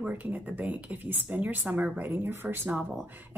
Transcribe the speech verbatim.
Working at the bank, if you spend your summer writing your first novel